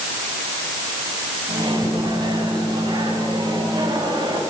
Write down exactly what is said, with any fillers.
(no speech)